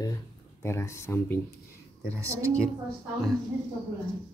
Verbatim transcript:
teras samping, teras sedikit. Nah,